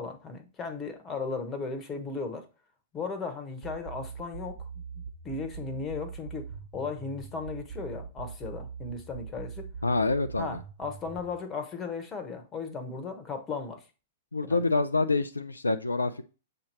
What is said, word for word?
falan. Hani kendi aralarında böyle bir şey buluyorlar. Bu arada hani hikayede aslan yok. Diyeceksin ki niye yok? Çünkü olay Hindistan'da geçiyor ya, Asya'da. Hindistan hikayesi. Ha evet abi. Ha, aslanlar daha çok Afrika'da yaşar ya. O yüzden burada kaplan var. Burada Yani biraz daha değiştirmişler. Coğrafi